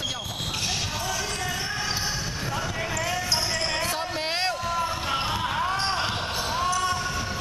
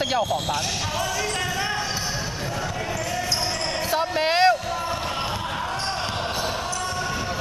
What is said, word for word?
要防彈。十秒。